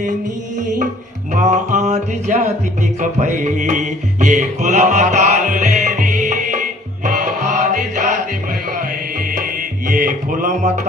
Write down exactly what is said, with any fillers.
మా ఆది జాతికపై ఏ కుల మతాలు లేని మా ఆది జాతిపై ఏ కుల మత